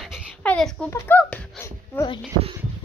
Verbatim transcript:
Right, let's go back up. Run.